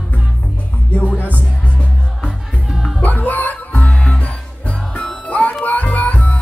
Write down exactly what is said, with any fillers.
You would have said. But what?